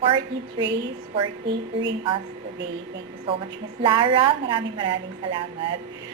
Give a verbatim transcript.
forty trays for catering us today. Thank you so much, Miss Lara. Maraming maraming salamat.